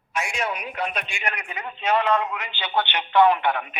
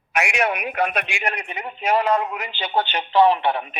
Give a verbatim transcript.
Idea ఉంది, అంత detail గా తెలియదు. సేవలాల్ గురించి ఎక్కువ చెప్తా ఉంటారు అంతే.